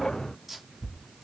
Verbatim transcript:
(no speech)